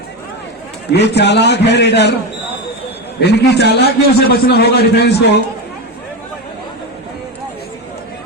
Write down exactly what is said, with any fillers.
ये चालाक है रेडर, इनकी चालाकियों से बचना होगा डिफेंस को।